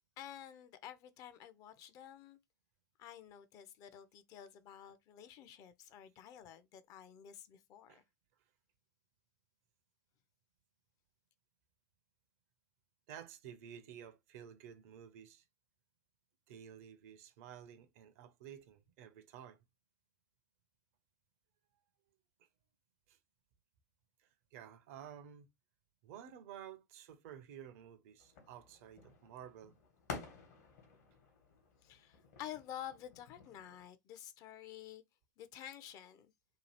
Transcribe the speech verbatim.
And every time I watch them, I notice little details about relationships or dialogue that I missed before. That's the beauty of feel good movies. They leave you smiling and uplifting every time. Yeah, um, what about superhero movies outside of Marvel? I love The Dark Knight, the story, the tension.